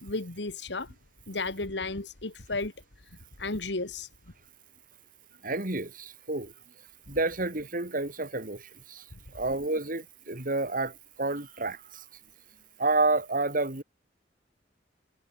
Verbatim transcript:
with these sharp, jagged lines. It felt anxious. Anxious. Oh, that's a different kinds of emotions. Or was it the uh, contrast? Or, or the